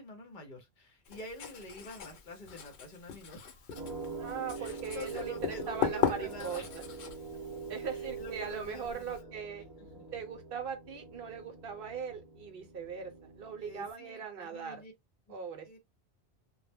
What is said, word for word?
Manuel Mayor. Y a él le iban las clases de natación, a mí no. Ah, porque a él no le interesaban las mariposas. Es decir, que a lo mejor lo que te gustaba a ti no le gustaba a él y viceversa. Lo obligaban eh, sí, era a nadar. Pobre.